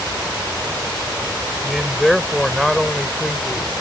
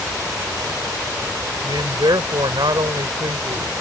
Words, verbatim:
Men therefore not only think